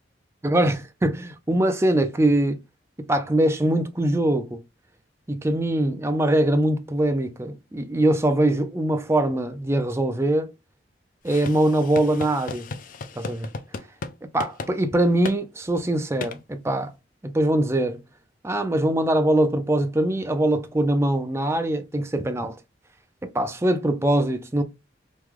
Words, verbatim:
Agora, uma cena que, epá, que mexe muito com o jogo e que a mim é uma regra muito polémica e, e eu só vejo uma forma de a resolver é a mão na bola na área. Estás a ver? Epá, e para mim, sou sincero, epá, depois vão dizer, ah, mas vão mandar a bola de propósito para mim, a bola tocou na mão na área, tem que ser penalti. Epá, se foi de propósito, se não.